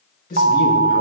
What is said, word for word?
This view,